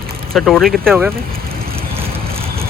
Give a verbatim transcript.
Sir total कितने हो गए भाई?